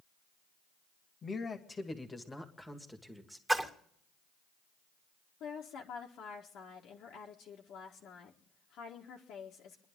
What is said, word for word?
Mere activity does not constitute experience. Clara sat by the fireside in her attitude of last night, hiding her face as